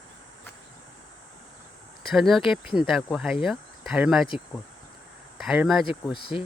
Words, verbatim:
저녁에 핀다고 하여 달맞이꽃, 달맞이꽃이